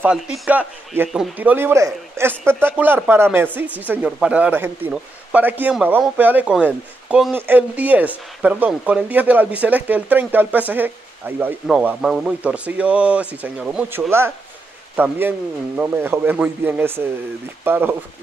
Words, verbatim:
Faltica, y esto es un tiro libre espectacular para Messi, sí señor, para el argentino. ¿Para quién va? Vamos a pegarle con él, con el diez, perdón, con el diez del albiceleste, el treinta del P S G. Ahí va, no va, muy torcido, sí señor, mucho la. También no me dejó ver muy bien ese disparo.